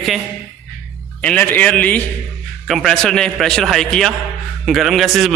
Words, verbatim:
देखें inlet air ली, compressor ने pressure high किया, गर्म गैसेस